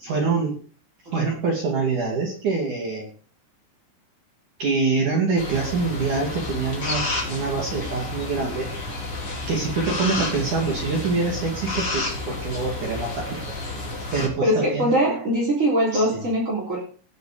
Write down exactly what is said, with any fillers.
fueron, fueron personalidades que, que eran de clase mundial, que tenían una, una base de fans muy grande, que si tú te pones a pensarlo, si yo tuviera ese éxito, pues ¿por qué no voy a querer matarlo? Pero pues, pues también, que, dice que igual todos sí tienen como